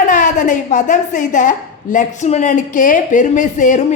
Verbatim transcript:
நாதனை வதம் செய்த லக்ஷ்மணனுக்கே பெருமை சேரும்